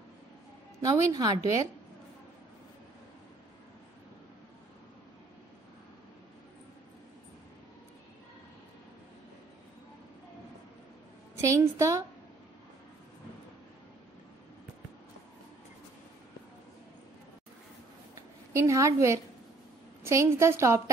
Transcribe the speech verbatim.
Now in hardware, change the in hardware change the stop time